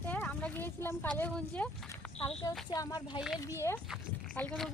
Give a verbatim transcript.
ঘুরতে। আমরা গিয়েছিলাম কালীগঞ্জে, কালকে হচ্ছে আমার ভাইয়ের বিয়ে, কালকে